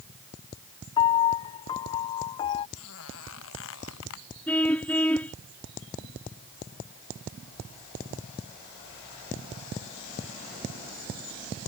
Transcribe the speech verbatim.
(no speech)